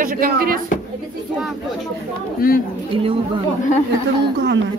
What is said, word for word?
Даже конгресс. Или Лугано. Это Лугано.